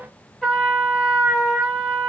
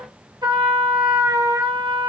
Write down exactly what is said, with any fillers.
(no speech)